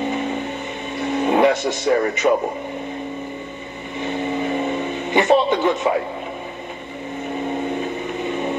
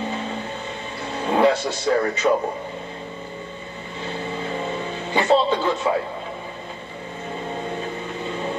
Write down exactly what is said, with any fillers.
necessary trouble. He fought the good fight.